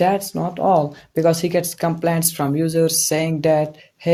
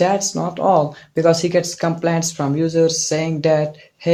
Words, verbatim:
That's not all, because he gets complaints from users saying that, "Hey,